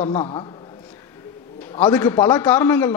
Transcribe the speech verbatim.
அதுக்கு பல காரணங்கள்